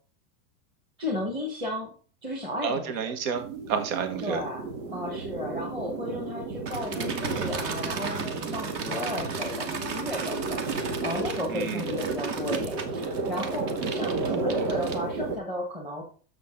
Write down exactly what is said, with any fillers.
智能音箱，就是小爱哦，智能音同学。箱，啊，小爱同对，学。啊，是，然后我会用它去报读物呀，然后让他去上课啊之类的，音乐等等，呃，那个会控制的比较多一点。然后像这种文字的话，剩下的可能